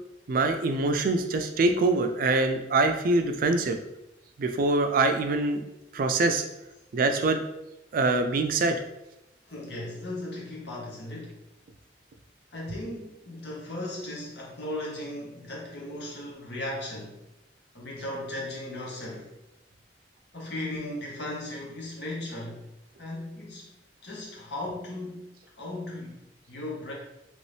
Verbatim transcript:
my emotions just take over and I feel defensive before I even process that's what uh, being said. Yes, that's the tricky part, isn't it? I think the first is acknowledging that emotional reaction without judging yourself. A feeling defensive is natural, and it's just how to how to your brain